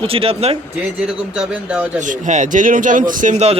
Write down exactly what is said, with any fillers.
কুচিটা আপনার যে যেরকম চাবেন দেওয়া যাবে। হ্যাঁ, যে যেরকম চাবেন সেম দেওয়া যাবে।